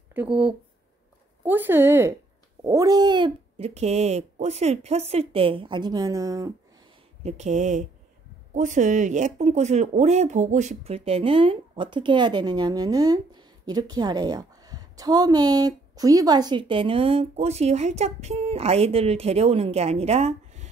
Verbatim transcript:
그리고 꽃을 오래 이렇게 꽃을 폈을 때, 아니면은 이렇게 꽃을, 예쁜 꽃을 오래 보고 싶을 때는 어떻게 해야 되느냐면은 이렇게 하래요. 처음에 구입하실 때는 꽃이 활짝 핀 아이들을 데려오는 게 아니라